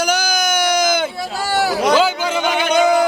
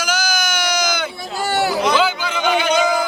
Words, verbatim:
ওই বড় বাগান